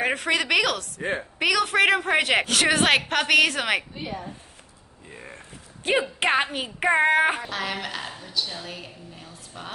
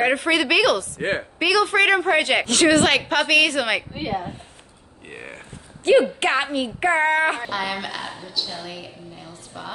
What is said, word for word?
Go to Free the Beagles. Yeah. Beagle Freedom Project. She was like, puppies. I'm like, yeah. Yeah. You got me, girl. I'm at Richelli Nail Spa.